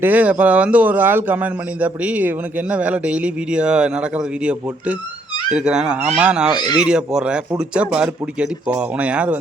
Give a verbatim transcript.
அப்புறம் வந்து ஒரு ஆள் கமெண்ட் பண்ணியிருந்தாப்படி, இவனுக்கு என்ன வேலை டெய்லி வீடியோ நடக்கிறத வீடியோ போட்டு இருக்கிறாங்க. ஆமாம், நான் வீடியோ போடுறேன், பிடிச்சா பாரு, பிடிக்காட்டி போ. உன்னை யார்